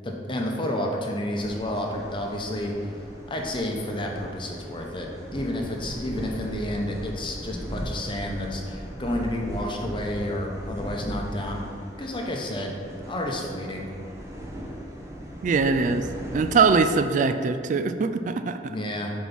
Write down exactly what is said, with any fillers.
The, and the photo opportunities as well, obviously, I'd say for that purpose it's worth it. Even if it's, even if in the end it's just a bunch of sand that's going to be washed away or otherwise knocked down. Because like I said, art is fleeting. Yeah, it is. And totally subjective too. Yeah.